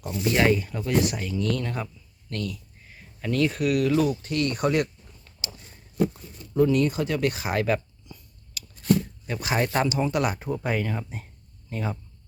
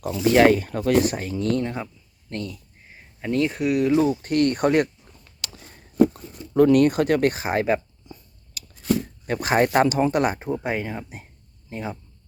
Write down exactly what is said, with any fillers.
กล่องใหญ่เราก็จะใส่อย่างนี้นะครับนี่อันนี้คือลูกที่เขาเรียกรุ่นนี้เขาจะไปขายแบบแบบขายตามท้องตลาดทั่วไปนะครับนี่นี่ครับ